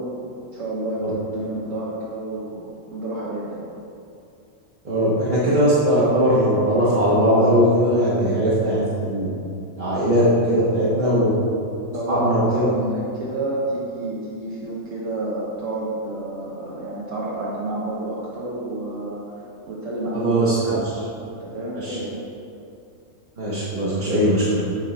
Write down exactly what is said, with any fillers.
ان شاء الله يبقى ربنا يرضاك ونروح عليك. يا رب. احنا كده يا اسطى يعتبر نتعرف على بعض قوي كده، يعني عرفنا يعني ال- العائلات وكده بتاعتنا طبعا واصحابنا وكده. هنظبط هناك كده، تيجي تيجي في يوم كده تقعد آه، يعني تعرف على الجماعة برضو أكتر و... وتتكلم عن خلاص الموضوع ماشي. أكتر. أنت فاهم؟ ماشي. ماشي خلاص، مش اي مشكلة.